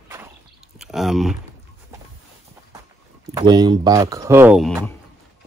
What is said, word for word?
I'm going back home.